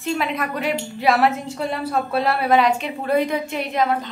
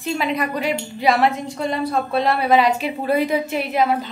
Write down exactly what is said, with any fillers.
মানে ঠাকুরের জামা চেঞ্জ করলাম, সব করলাম। এবার আজকের পুরোহিত হচ্ছে এই যে আমার